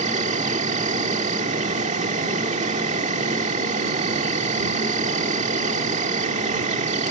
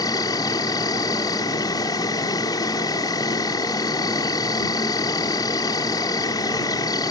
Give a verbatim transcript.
(no speech)